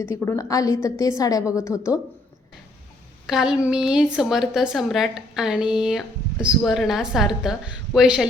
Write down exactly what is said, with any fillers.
तिकडून आली तर ते साड्या बघत होतो। काल मी समर्थ सम्राट आणि सुवर्णा सार्थ वैशाली